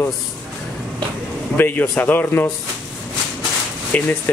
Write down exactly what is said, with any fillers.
bellos adornos en este